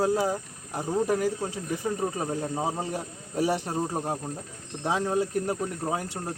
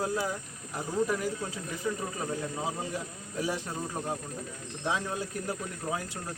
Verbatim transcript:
వల్ల ఆ రూట్ అనేది కొంచెం డిఫరెంట్ రూట్లో వెళ్ళారు, నార్మల్గా వెళ్ళాల్సిన రూట్లో కాకుండా. సో దానివల్ల కింద కొన్ని గ్రాయిన్స్ ఉండొచ్చు,